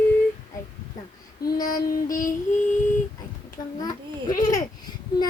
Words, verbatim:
Ay, lang. Nandi. Ay, lang nga.